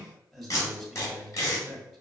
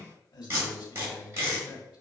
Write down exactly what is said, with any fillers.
as the days began to affect